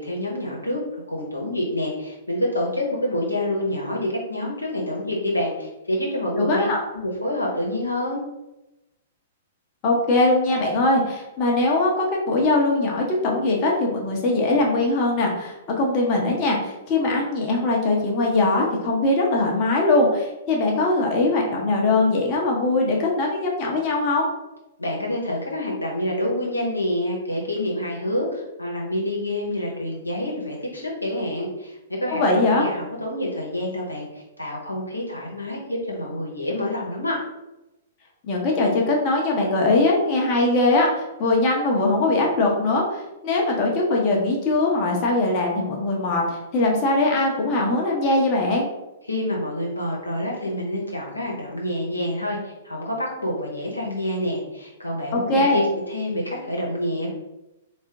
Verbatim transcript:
theo nhóm nhỏ trước rồi cùng tổng duyệt nè. Mình có tổ chức một cái buổi giao lưu nhỏ giữa các nhóm trước ngày tổng duyệt đi bạn, sẽ giúp cho mọi người Được quen á. rồi phối hợp tự nhiên hơn. OK luôn nha bạn ơi. Mà nếu á, có các buổi giao lưu nhỏ trước tổng duyệt á, thì mọi người sẽ dễ làm quen hơn nè. Ở công ty mình á nha, khi mà ăn nhẹ hoặc là trò chuyện ngoài giờ á, thì không khí rất là thoải mái luôn. Thì bạn có gợi ý hoạt động nào đơn giản á, mà vui để kết nối các nhóm nhỏ với nhau không? Bạn có thể thử các cái hoạt động như là đố vui nhanh nè, kể kỷ niệm hài hước, hoặc là mini game như là truyền giấy rồi vẽ tiếp sức chẳng hạn. Mấy cái Thú hoạt vị động vậy? này á, không có tốn nhiều thời gian đâu bạn, tạo không khí thoải mái, giúp cho mọi người dễ mở lòng lắm á. Những cái trò chơi kết nối như bạn gợi ý á, nghe hay ghê á, vừa nhanh mà vừa không có bị áp lực nữa. Nếu mà tổ chức vào giờ nghỉ trưa hoặc là sau giờ làm thì mọi người mệt, thì làm sao để ai cũng hào hứng tham gia vậy bạn? Khi mà mọi người mệt rồi đó thì mình nên chọn các hoạt động nhẹ nhàng thôi, không có bắt buộc và dễ tham gia nè. Còn bạn muốn mình chia OK. sẻ thêm về cách khởi động nhẹ?